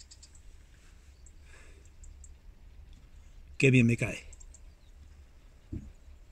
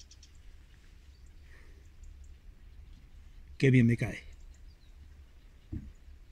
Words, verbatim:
Qué bien me cae.